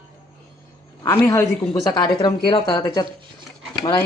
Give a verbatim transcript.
आम्ही हळदी कुंकूचा कार्यक्रम केला होता, त्याच्यात मला